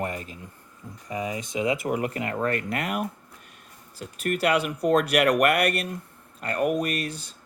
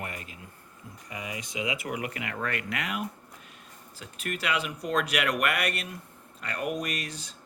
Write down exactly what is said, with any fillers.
wagon. Okay, so that's what we're looking at right now. It's a two thousand four Jetta wagon. I always